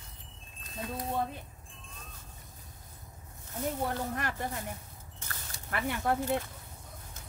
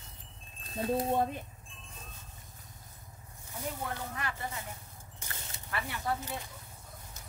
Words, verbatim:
มาดูวัวพี่อันนี้วัวลงภาพด้วยค่ะเนี่ยพัดอย่างก็พี่เล็ก